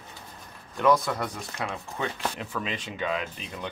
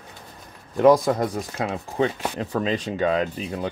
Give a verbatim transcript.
It also has this kind of quick information guide that you can look